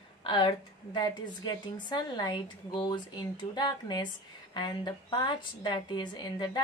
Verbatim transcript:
earth that is getting sunlight goes into darkness, and the part that is in the dark